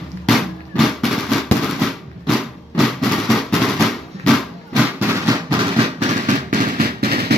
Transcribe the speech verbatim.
(no speech)